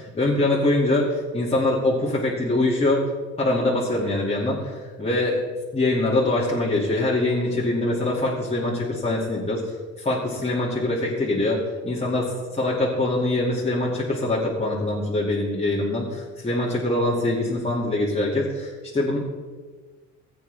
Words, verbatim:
Ön plana koyunca insanlar o puf efektiyle uyuşuyor. Paramı da basıyorum yani bir yandan. Ve yayınlarda doğaçlama geçiyor. Her yayın içeriğinde mesela farklı Süleyman Çakır sahnesini izliyoruz. Farklı Süleyman Çakır efekti geliyor. İnsanlar sadakat puanının yerine Süleyman Çakır sadakat puanı kullanmış oluyor benim yayınımdan. Süleyman Çakır'a olan sevgisini falan dile getiriyor herkes. İşte bunun